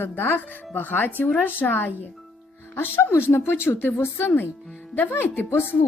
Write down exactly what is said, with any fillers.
садах багаті урожаї. А що можна почути восени? Давайте послухаємо.